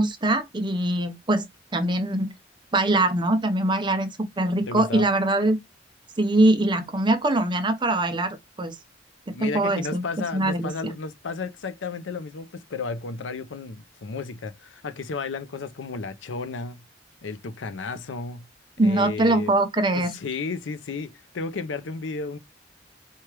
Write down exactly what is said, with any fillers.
gusta y, pues, también bailar, ¿no? También bailar es ¿Te superrico y la gusta? verdad es sí, y la comida colombiana para bailar, pues, ¿qué te Mira que puedo aquí nos decir? Es pasa, una nos pasa, delicia. nos pasa exactamente lo mismo, pues, pero al contrario con su música. Aquí se bailan cosas como la chona, el tucanazo. No te lo eh, puedo creer. sí, sí, sí. Tengo que enviarte un video,